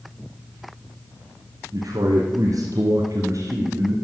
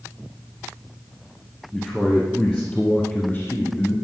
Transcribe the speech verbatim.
E foi o estou aqui no Chile.